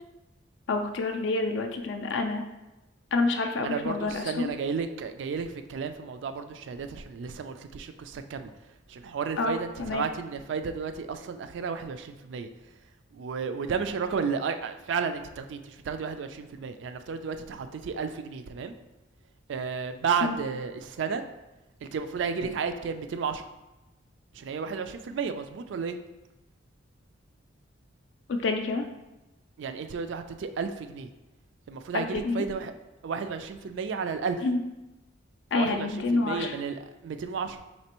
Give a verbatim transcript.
او اختيار ليا دلوقتي، لان انا انا مش عارفه انا اخد برضو موضوع استني، انا الاسهم. جايلك جايلك في الكلام في موضوع برضو الشهادات، عشان لسه ما قلتلكيش القصه الكامله. عشان حوار الفايده، اه انت تمام. سمعتي ان الفايده دلوقتي اصلا اخرها واحد وعشرين في المية، و... وده مش الرقم اللي أي- فعلا انت بتاخديه، انت مش بتاخدي واحد وعشرين في المية. يعني نفترض دلوقتي انت حطيتي ألف جنيه، تمام؟ آه بعد آه، السنه انت المفروض هيجيلك عائد كام؟ ميتين وعشرة، عشان هي واحد وعشرين في المية، مظبوط ولا ايه؟ قول تاني كده. يعني انت دلوقتي حطيتي ألف جنيه، المفروض ألف هيجيلك جنيه فايده واحد- واحد وعشرين في المية على ال ألف. اي فواحد يعني وعشرين في ميتين المية وعشرة. من ال ميتين وعشرة،